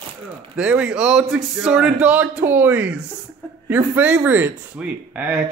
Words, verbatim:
There we go. Oh, it's assorted dog toys. Your favorite. Sweet. I